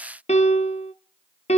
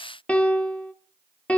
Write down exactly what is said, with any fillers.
(no speech)